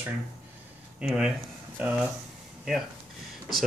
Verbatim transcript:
stream. Anyway, uh, yeah.